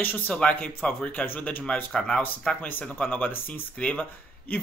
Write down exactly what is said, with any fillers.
Deixa o seu like aí, por favor, que ajuda demais o canal. Se tá conhecendo o canal agora, se inscreva.